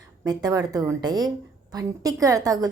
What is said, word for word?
మెత్తబడుతూ ఉంటాయి. పంటికి తగులు